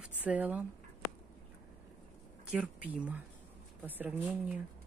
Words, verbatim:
в целом терпимо по сравнению